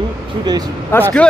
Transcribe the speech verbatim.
Two, two days. That's good.